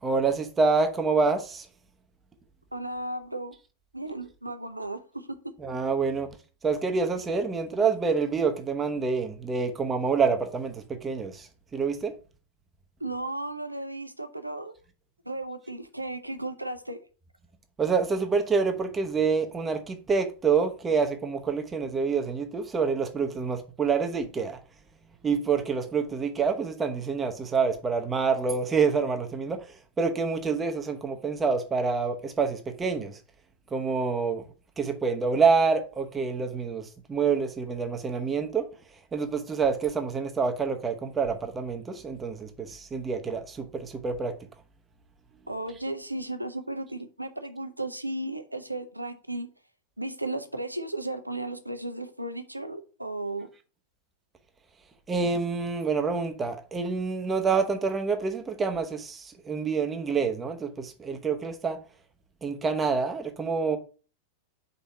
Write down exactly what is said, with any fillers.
Hola, Sista, ¿cómo vas? Hola, bro. Bien, no hago nada. Ah, bueno, ¿sabes qué querías hacer? Mientras ver el video que te mandé de cómo amoblar apartamentos pequeños. ¿Sí lo viste? No, no lo he visto, pero re útil. ¿Qué, qué encontraste? O sea, está súper chévere porque es de un arquitecto que hace como colecciones de videos en YouTube sobre los productos más populares de IKEA. Y porque los productos de IKEA pues están diseñados, tú sabes, para armarlos y desarmarlos tú mismo, pero que muchos de esos son como pensados para espacios pequeños, como que se pueden doblar o que los mismos muebles sirven de almacenamiento. Entonces pues tú sabes que estamos en esta vaca loca de comprar apartamentos, entonces pues sentía que era súper, súper práctico. Oye, sí, suena súper útil. Me pregunto si ese ranking, ¿viste los precios? O sea, ponía los precios del furniture o... Em, buena pregunta. Él no daba tanto rango de precios porque además es un video en inglés, ¿no? Entonces, pues él creo que él está en Canadá, era como